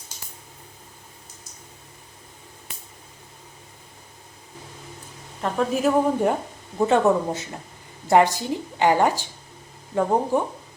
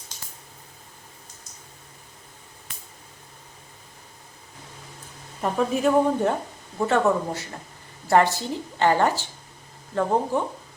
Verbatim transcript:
তারপর দিয়ে দেবো বন্ধুরা গোটা গরম মশলা, দারচিনি, এলাচ, লবঙ্গ,